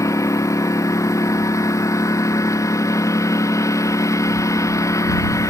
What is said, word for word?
(no speech)